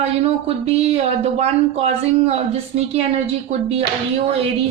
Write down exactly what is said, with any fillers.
you know, could be uh, the one causing uh, the sneaky energy could be a Leo, Aries,